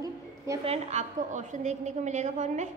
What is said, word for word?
या फ्रेंड आपको ऑप्शन देखने को मिलेगा फ़ोन में